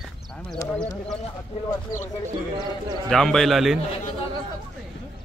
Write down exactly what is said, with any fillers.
जाम बैल आली